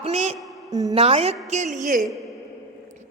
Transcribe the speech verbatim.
अपने नायक के लिए